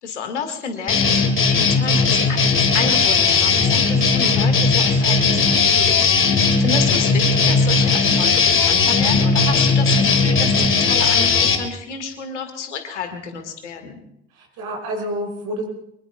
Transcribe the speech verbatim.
Besonders wenn Lehrkräfte digital nicht aktiv eingebunden haben, zeigt das ein deutlicher Effekt. Findest du es wichtig, dass solche Erfolge bekannter werden oder hast du das Gefühl, dass digitale Angebote an vielen Schulen noch zurückhaltend genutzt werden? Ja, also wo du